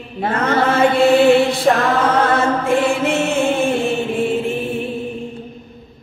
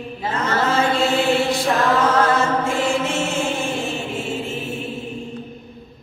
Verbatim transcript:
ನಮಗೆ ಶಾಂತಿ